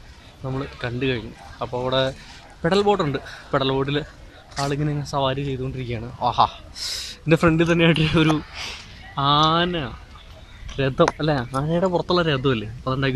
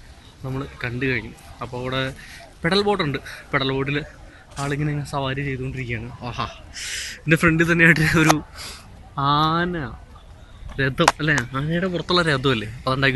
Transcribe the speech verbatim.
നമ്മൾ കണ്ടു കഴിഞ്ഞു. അപ്പോൾ അവിടെ പെഡൽ ബോട്ടുണ്ട്. പെഡൽ ബോട്ടിൽ ആളിങ്ങനെ സവാരി ചെയ്തുകൊണ്ടിരിക്കുകയാണ്. ആഹാ, എൻ്റെ ഫ്രണ്ടിൽ തന്നെയായിട്ട് ഒരു ആന രഥം അല്ലേ, ആനയുടെ പുറത്തുള്ള രഥമല്ലേ അതുണ്ടാക്കി